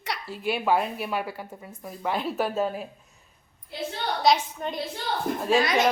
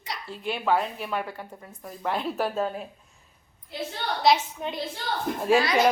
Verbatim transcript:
ಈ ಗೇಮ್ ಬಾಳೆಹಣ್ಣು ಗೇಮ್ ಮಾಡ್ಬೇಕಂತ ಫ್ರೆಂಡ್ಸ್. ನೋಡಿ ಬಾಳೆಹಣ್ಣು ತಂದವನೇ. ಅದೇನು ಕೇಳೋ